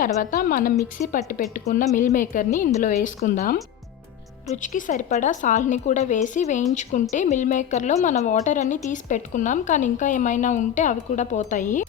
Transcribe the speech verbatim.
తర్వాత మనం మిక్సీ పట్టి పెట్టుకున్న మిల్ మేకర్ని ఇందులో వేసుకుందాం. రుచికి సరిపడా సాల్ట్ని కూడా వేసి వేయించుకుంటే మిల్ మేకర్లో మన వాటర్ అన్ని తీసి పెట్టుకున్నాం, కానీ ఇంకా ఏమైనా ఉంటే అవి కూడా పోతాయి.